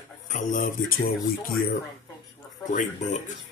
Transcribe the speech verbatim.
I love the twelve-week year. Great book.